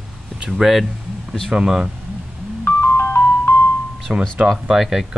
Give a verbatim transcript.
It's red. It's from a it's from a stock bike I got.